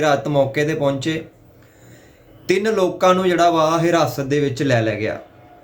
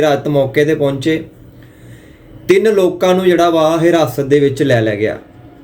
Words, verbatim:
ਰਾਤ ਮੌਕੇ ਤੇ ਪਹੁੰਚੇ, ਤਿੰਨ ਲੋਕਾਂ ਨੂੰ ਜਿਹੜਾ ਵਾ ਹਿਰਾਸਤ ਦੇ ਵਿੱਚ ਲੈ ਲਿਆ ਗਿਆ।